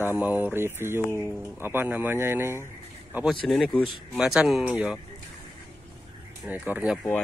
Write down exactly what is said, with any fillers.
Kita mau review apa namanya ini? Apa jenis ini Gus? Macan ya. Ini ekornya poan.